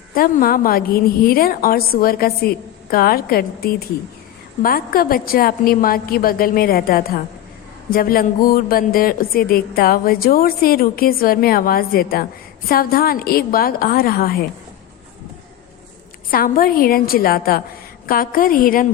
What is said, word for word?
तब माँ बाघिन हिरन और सुअर का शिकार करती थी। बाघ का बच्चा अपनी माँ के बगल में रहता था। जब लंगूर बंदर उसे देखता वह जोर से रूखे स्वर में आवाज देता, सावधान, एक बाघ आ रहा है। सांबर हिरन चिल्लाता, काकर हिरन